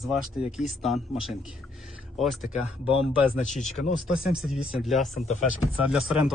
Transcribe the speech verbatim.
Зважте, який стан машинки. Ось така бомбезна чічка. Ну, сто сімдесят вісім для Санта-Фешки. Це для Sorento